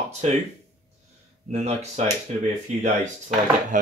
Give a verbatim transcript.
part two. And then, like I say, it's going to be a few days till I get home.